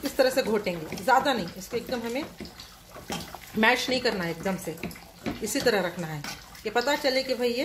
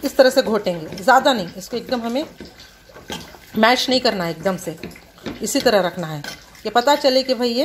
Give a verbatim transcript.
इस तरह से घोटेंगे, ज़्यादा नहीं, इसको एकदम हमें मैश नहीं करना है एकदम से, इसी तरह रखना है कि पता चले कि भाई ये